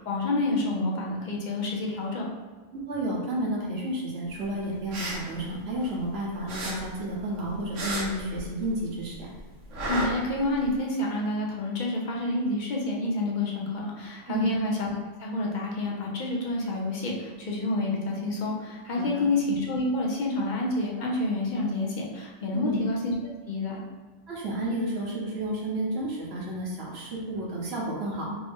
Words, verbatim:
网上呢也是有模板的，可以结合实际调整。如果有专门的培训时间，除了演练和讲流程，还有什么办法让大家记得更牢，或者更愿意学习应急知识呀？嗯，也可以用案例分享，让大家讨论真实发生的应急事件，印象就更深刻了。还可以安嗯，排小组竞赛或者答题啊，把知识做成小游戏，学习氛围也比较轻松。还可以定好的。期请兽医或者现场的安检安全员现场检写，也能够提高嗯，兴趣和记忆的。那选案例的时候，是不是用身边真实发生的小事故的效果更好？